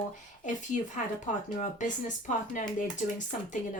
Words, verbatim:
if you've had a partner or a business partner and they're doing something in a